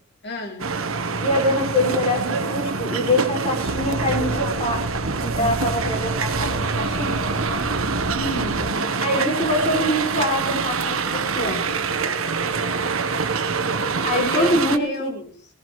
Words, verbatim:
Hum. E aí eu não sei se era assim, e veio com a caixinha caindo no sofá. Então ela estava bebendo na caixinha. Aí eu disse, você não me falar com a caixinha. Aí todo mundo